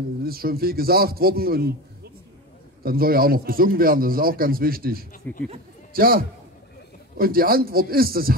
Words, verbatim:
Es ist schon viel gesagt worden und dann soll ja auch noch gesungen werden, das ist auch ganz wichtig. Tja, und die Antwort ist, das